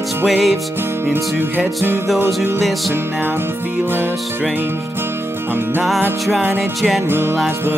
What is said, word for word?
its waves into head to those who listen out and feel estranged. I'm not trying to generalize, but